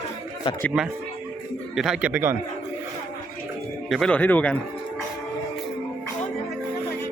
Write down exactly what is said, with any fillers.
ตัดคลิปไหมเดี๋ยวถ่ายเก็บไปก่อนเดี๋ยวไปโหลดให้ดูกัน